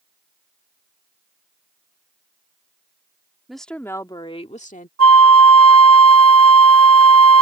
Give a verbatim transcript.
Mister Melbury was standing